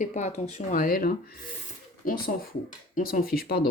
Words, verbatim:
Fais pas attention à elle, hein. On s'en fout, on s'en fiche, pardon.